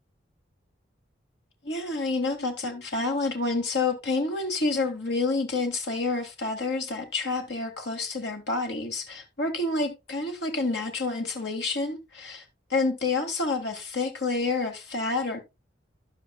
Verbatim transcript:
Yeah, you know, that's a valid one. So penguins use a really dense layer of feathers that trap air close to their bodies, working like kind of like a natural insulation. And they also have a thick layer of fat or